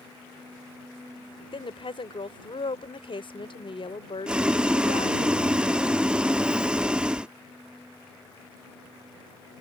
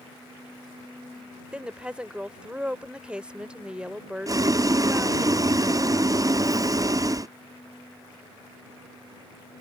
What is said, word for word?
Then the peasant girl threw open the casement, and the yellow bird